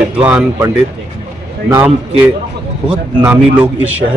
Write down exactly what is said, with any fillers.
विद्वान पंडित नाम के बहुत नामी लोग इस शहर